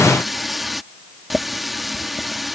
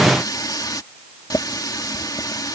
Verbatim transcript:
(no speech)